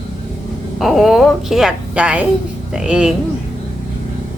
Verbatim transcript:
โอ้เครียดใจตัวเอง